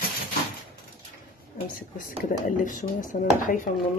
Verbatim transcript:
امسك بس كده اقلب شويه عشان انا خايفه من النار.